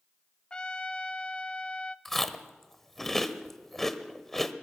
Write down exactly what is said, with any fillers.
(no speech)